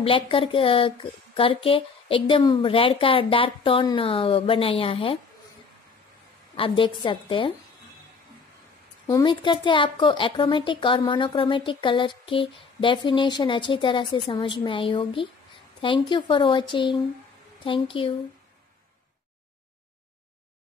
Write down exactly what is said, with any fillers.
Black कर करके एकदम रेड का डार्क टोन बनाया है, आप देख सकते हैं। उम्मीद करते हैं आपको एक्रोमेटिक और मोनोक्रोमेटिक कलर की डेफिनेशन अच्छी तरह से समझ में आई होगी। Thank you for watching. Thank you.